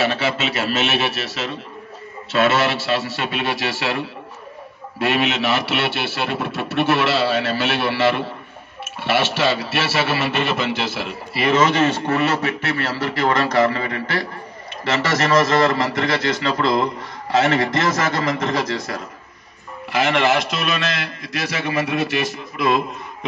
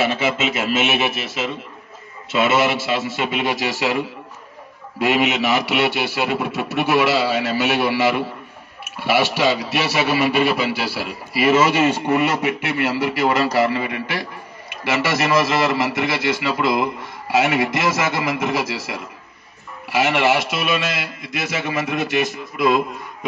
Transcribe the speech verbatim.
అనకాపల్లికి ఎమ్మెల్యేగా చేశారు, చోడవరం శాసనసభ్యులుగా చేశారు, భీమిలి నార్త్లో చేశారు. ఇప్పుడు ఇప్పుడు కూడా ఆయన ఎమ్మెల్యేగా ఉన్నారు. రాష్ట్ర విద్యాశాఖ మంత్రిగా పనిచేశారు. ఈ రోజు ఈ స్కూల్లో పెట్టి మీ అందరికీ ఇవ్వడానికి కారణం ఏంటంటే గంటా శ్రీనివాసరావు గారు మంత్రిగా చేసినప్పుడు ఆయన విద్యాశాఖ మంత్రిగా చేశారు. ఆయన రాష్ట్రంలోనే విద్యాశాఖ మంత్రిగా చేసినప్పుడు